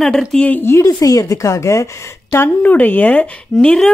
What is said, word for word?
அடர்த்தியை ஈடு செய்யறதுக்காக தன்னுடைய நிற